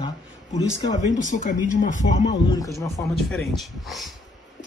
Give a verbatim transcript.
Tá? Por isso que ela vem para o seu caminho de uma forma única, de uma forma diferente.